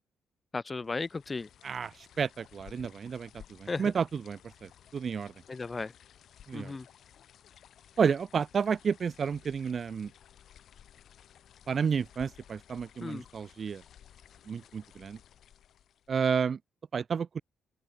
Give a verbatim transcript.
Está tudo bem e contigo? Ah, espetacular, ainda bem, ainda bem que está tudo bem. Também está tudo bem, parceiro, tudo em ordem, Ainda bem. tudo em ordem. Uhum. Olha, opa, estava aqui a pensar um bocadinho na, pá, na minha infância, pá, está-me aqui uma Hum. nostalgia muito, muito grande. Ahm, opá, eu estava curioso,